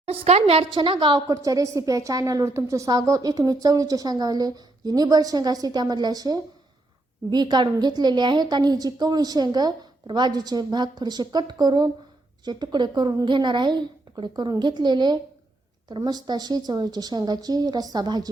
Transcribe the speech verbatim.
नमस्कार, मी अर्चना गावकडच्या रेसिपी या चॅनलवर तुमचं स्वागत. इथून मी चवळीच्या शेंगावले जी निबड शेंग असते त्यामधले असे बी काढून घेतलेले आहेत आणि ही जी कवळी शेंग तर बाजूचे भाग थोडेसे कट करून जे तुकडे करून घेणार आहे. तुकडे करून घेतलेले तर मस्त अशी चवळीच्या शेंगाची रस्सा भाजी